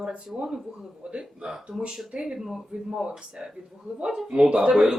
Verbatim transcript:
раціону вуглеводи, да. Тому що ти відмовився від вуглеводів. Ну так, бо я